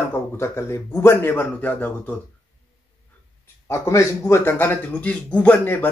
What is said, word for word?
qabu kutakkalle gubanne bar nuti ada gotot akkuma isin gubatan kanatti nutis gubanne